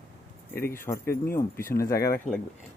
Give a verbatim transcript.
এটা কি সরকারি নিয়ম? পিছনে জায়গা রাখা লাগবে?